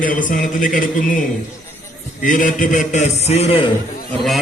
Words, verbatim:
അവസാനത്തിലേക്ക് അടുക്കുന്നു. ഈരാറ്റുപേട്ട സീറോ